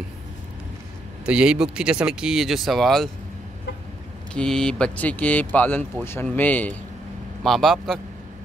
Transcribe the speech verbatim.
तो यही बुक थी जैसे कि ये जो सवाल कि बच्चे के पालन पोषण में माँ बाप का